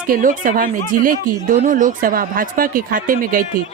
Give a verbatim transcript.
के लोकसभा में जिले की दोनों लोकसभा भाजपा के खाते में गई थी।